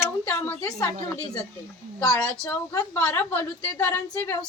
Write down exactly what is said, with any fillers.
त्यामध्ये साठवली जाते. काळाच्या ओघात बारा बलुतेदारांचे व्यवसाय